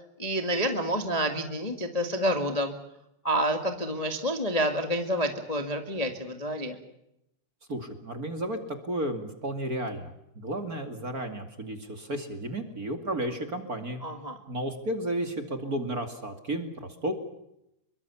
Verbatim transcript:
И, наверно, можно объединить это с огородом. А как ты думаешь, сложно ли об организовать такое мероприятие во дворе? Слушай, организовать такое вполне реально. Главное заранее обсудить все с соседями и управляющей компанией. Ага. Но успех зависит от удобной рассадки, ростов